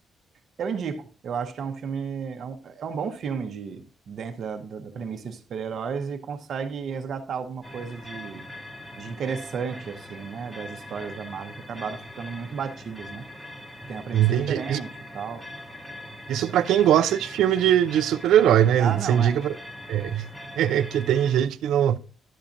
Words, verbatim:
Eu indico. Eu acho que é um filme, é um, é um bom filme de dentro da, da, da premissa de super-heróis e consegue resgatar alguma coisa de, de interessante, assim, né? Das histórias da Marvel que acabaram ficando muito batidas, né? Tem uma premissa Entendi. Isso, diferente e tal. isso para quem gosta de filme de, de super-herói, né? Ah, Você não, é. indica pra... é, que tem gente que não,